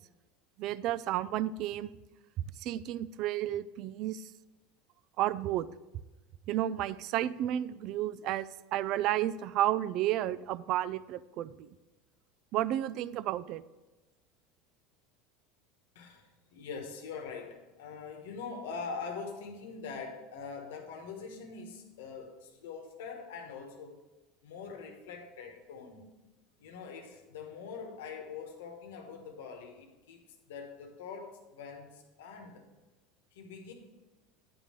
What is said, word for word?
whether someone came seeking thrill, peace, or both. You know, my excitement grew as I realized how layered a Bali trip could be. What do you think about it? Yes, you are right. Uh, you know, uh, I was thinking that uh, the conversation is uh, softer and also more reflected tone. You know, if the more I was talking about the Bali, it keeps that the thoughts went and he begins